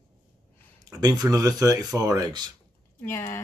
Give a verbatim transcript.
I've been for another thirty-four eggs. Yeah.